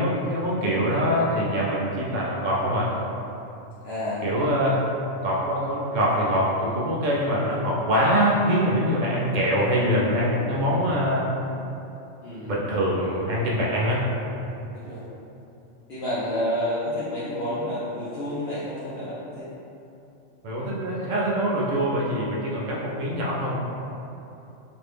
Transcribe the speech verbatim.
cái món kẹo đó thì nhà mình chỉ làm ngọt không à. À. Kiểu, ơ, ngọt ngọt thì ngọt cũng cũng ô kê nhưng mà nó ngọt quá khiến mình giống như là ăn kẹo thay vì là mình ăn một cái món, a, Ừm. bình thường ăn trên bàn ăn á. Hiểu. Thì bạn, ờ, có thích mấy cái món mà đồ chua như vậy không hay là bạn không thích? Mình cũng thích khá là thích món đồ chua bởi vì mình chỉ cần cắt một miếng nhỏ thôi.